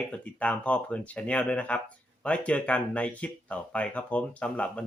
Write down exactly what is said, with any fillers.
กดติดตามพ่อเพลิน Channel ด้วยนะครับไว้เจอกันในคลิปต่อไปครับผมสำหรับวัน